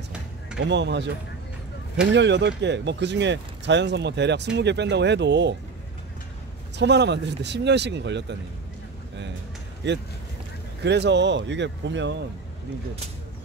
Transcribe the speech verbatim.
어마어마하죠. 백십팔 개, 뭐 그 중에 자연선 뭐 대략 이십 개 뺀다고 해도 섬 하나 만드는데 십 년씩은 걸렸다는 얘기. 예. 이게 그래서 이게 보면 이게